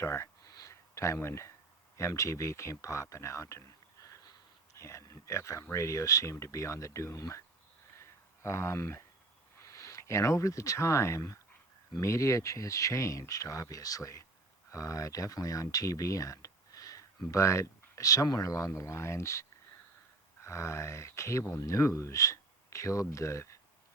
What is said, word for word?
our time when M T V came popping out and and F M radio seemed to be on the doom. Um, and over the time, media has changed, obviously, uh, definitely on T V end. But somewhere along the lines, uh, cable news killed the